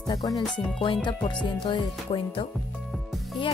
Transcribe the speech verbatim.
está con el cincuenta por ciento de descuento. Y